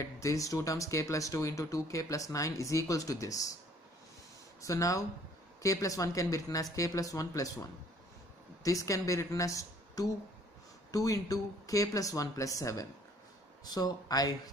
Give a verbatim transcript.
these two terms k plus two into two k plus nine is equals to this. So now k plus one can be written as k plus one plus one. This can be written as two, two into k plus one plus seven. So I